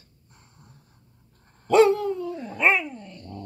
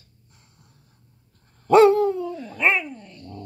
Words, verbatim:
Woo!